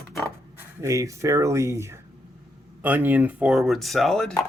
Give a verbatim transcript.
a fairly onion forward salad.